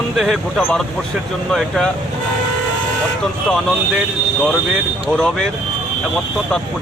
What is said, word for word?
সন্দেহে গোটা ভারতবর্ষের জন্য এটা অত্যন্ত আনন্দের, গর্বের, গৌরবের এবং অত্যন্ত